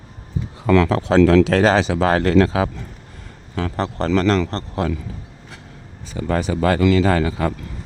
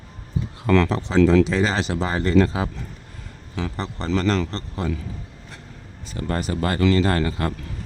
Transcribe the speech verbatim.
เข้ามาพักผ่อนหย่อนใจได้สบายเลยนะครับมาพักผ่อนมานั่งพักผ่อนสบายสบายตรงนี้ได้นะครับ